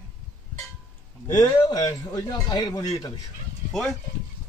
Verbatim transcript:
Eu, é. Hoje é uma carreira bonita, bicho. Foi?